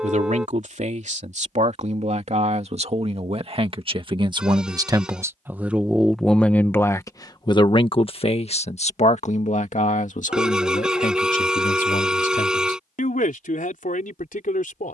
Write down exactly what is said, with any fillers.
with a wrinkled face and sparkling black eyes, was holding a wet handkerchief against one of his temples. A little old woman in black, with a wrinkled face and sparkling black eyes, was holding a wet handkerchief against one of his temples. Do you wish to head for any particular spot?